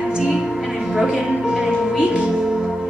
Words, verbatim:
empty and I'm broken and I'm weak.